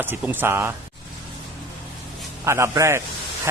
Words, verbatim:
สิบองศาอันดับแรก